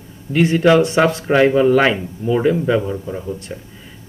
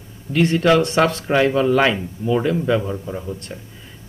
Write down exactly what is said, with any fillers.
Digital subscriber line modem ব্যবহার করা হচ্ছে।